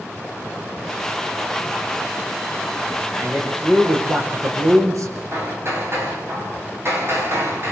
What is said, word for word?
And then here we've got the balloons.